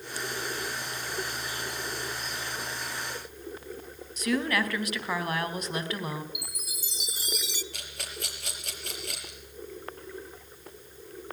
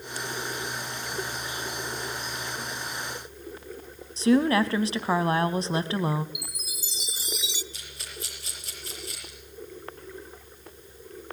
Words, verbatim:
Soon after Mister Carlyle was left alone,